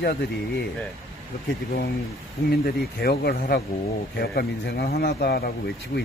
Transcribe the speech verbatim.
자들이 네. 이렇게 지금 국민들이 개혁을 하라고 개혁과 네. 민생을 하나다라고 외치고